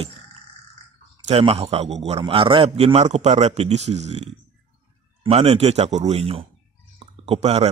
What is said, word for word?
Kay ma hoka go goram a rep gin mar ko pa rep this is mane ntie chako ruenyo ko pa rep